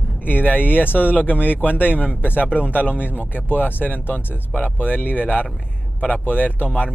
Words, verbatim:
Y de ahí eso es lo que me di cuenta y me empecé a preguntar lo mismo. ¿Qué puedo hacer entonces para poder liberarme? Para poder tomar